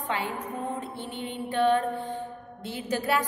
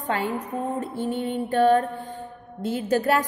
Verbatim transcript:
find food in winter. Did the grass